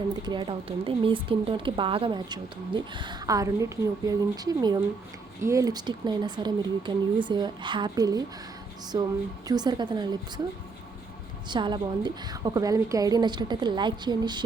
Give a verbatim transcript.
అనేది క్రియేట్ అవుతుంది, మీ స్కిన్ టోన్కి బాగా మ్యాచ్ అవుతుంది. ఆ రెండింటిని ఉపయోగించి మీరు ఏ లిప్స్టిక్నైనా సరే మీరు you can use happily. So చూసారు కదా నా లిప్స్, చాలా బాగుంది. ఒకవేళ మీకు ఐడియా నచ్చినట్టయితే లైక్ చేయండి.